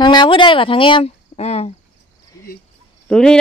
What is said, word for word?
Thằng nào với đây và thằng em. À. Túi ni